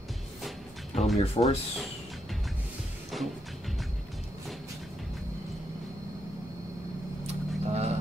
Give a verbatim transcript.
Helm your force.